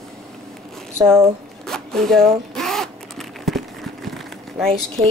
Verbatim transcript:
So, here you go. Nice cake.